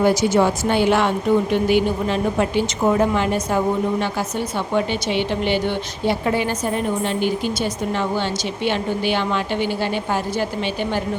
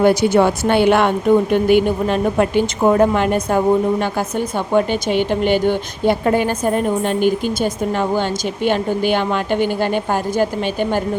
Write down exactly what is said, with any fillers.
వచ్చి జ్యోత్స్న ఇలా అంటూ ఉంటుంది, నువ్వు నన్ను పట్టించుకోవడం మానేసావు, నువ్వు నాకు అసలు సపోర్టే చేయటం లేదు, ఎక్కడైనా సరే నువ్వు నన్ను ఇరికించేస్తున్నావు అని చెప్పి అంటుంది. ఆ మాట వినగానే పారిజాతం అయితే మరి